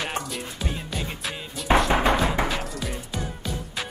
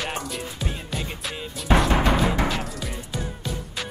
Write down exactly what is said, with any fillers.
sadness, being negative when you should be getting after it.